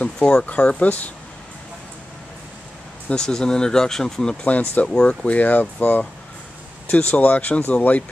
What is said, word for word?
For Carpus. This is an introduction from the Plants That Work. We have uh, two selections, the light